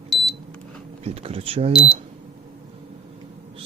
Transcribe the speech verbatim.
Підключаю.